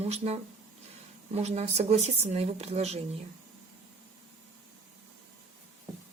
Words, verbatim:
Можно, можно согласиться на его предложение.